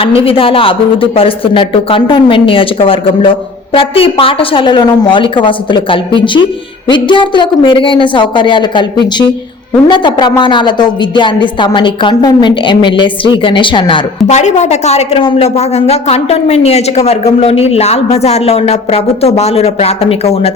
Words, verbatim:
అన్ని విధాలా అభివృద్ధి పరుస్తున్నట్టు కంటోన్మెంట్ నియోజకవర్గంలో ప్రతి పాఠశాలలోనూ మౌలిక వసతులు కల్పించి విద్యార్థులకు మెరుగైన సౌకర్యాలు కల్పించి ఉన్నత ప్రమాణాలతో విద్య అందిస్తామని కంటోన్మెంట్ ఎమ్మెల్యే శ్రీ గణేష్ అన్నారు. బడిబాట కార్యక్రమంలో భాగంగా కంటోన్మెంట్ నియోజకవర్గంలోని లాల్ బజార్ లో ఉన్న ప్రభుత్వ బాలుర ప్రాథమిక ఉన్నత